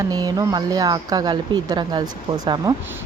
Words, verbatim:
నేను మళ్ళీ ఆ అక్క కలిపి ఇద్దరం కలిసి పోసాము.